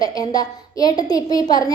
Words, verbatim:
എന്താ ഏട്ടത്തി ഇപ്പം ഈ പറഞ്ഞ